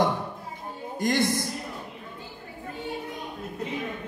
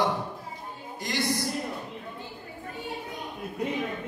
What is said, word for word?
is